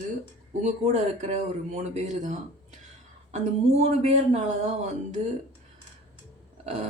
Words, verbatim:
உங்கள் கூட இருக்கிற ஒரு மூணு பேர் தான். அந்த மூணு பேர்னால தான் வந்து